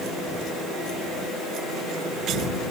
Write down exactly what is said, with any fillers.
(no speech)